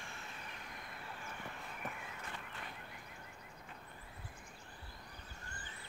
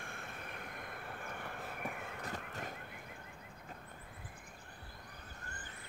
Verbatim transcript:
(no speech)